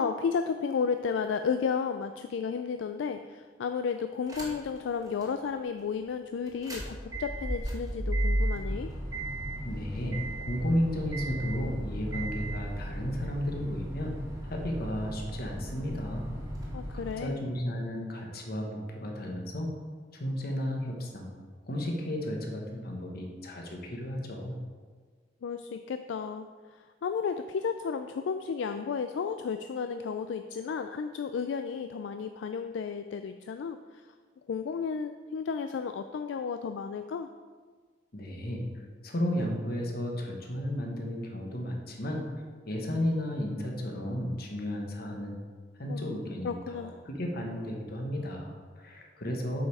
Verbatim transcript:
피자 토핑 고를 때마다 의견 맞추기가 힘들던데 아무래도 공공행정처럼 여러 사람이 모이면 조율이 더 복잡해지는지도 궁금하네. 네, 공공행정에서도 이해관계가 다른 사람들이 모이면 합의가 쉽지 않습니다. 아, 각자 그래? 중시하는 가치와 목표가 달라서 중재나 협상, 공식회의 절차 같은 방법이 자주 필요하죠. 그럴 수 있겠다. 아무래도 피자처럼 조금씩 양보해서 절충하는 경우도 있지만 한쪽 의견이 더 많이 반영될 때도 있잖아. 공공행정에서는 어떤 경우가 더 많을까? 네, 서로 양보해서 절충안을 만드는 경우도 많지만 예산이나 인사처럼 중요한 사안은 한쪽 어, 의견이 더 그렇구나. 크게 반영되기도 합니다. 그래서